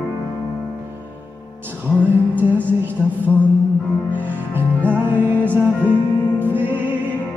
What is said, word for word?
träumt er sich davon, ein leiser Wind weht